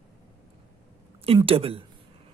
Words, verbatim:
in table.